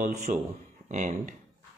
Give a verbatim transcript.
also, and